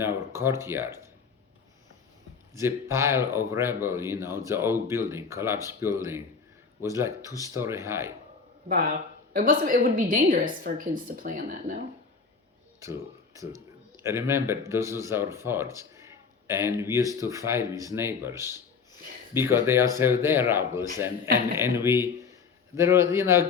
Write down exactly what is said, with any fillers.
in our courtyard, the pile of rubble, you know, the old building, collapsed building, was like two story high. Wow. It must have, it would be dangerous for kids to play on that, no? To, to remember, those was our forts. And we used to fight with neighbors because they also have their rubbles, and, and, and we, there was, you know,